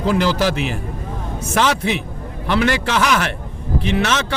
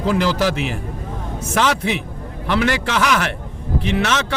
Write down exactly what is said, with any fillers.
को न्योता दिए हैं। साथ ही हमने कहा है कि ना